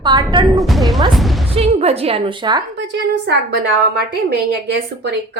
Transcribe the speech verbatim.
પાટણનું famous શીંગ ભજીયાનું શાક. ભજીયાનું શાક બનાવવા માટે મેં અહીંયા ગેસ ઉપર એક